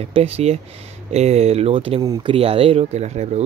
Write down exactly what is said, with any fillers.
especies. Eh, luego tienen un criadero que las reproduce.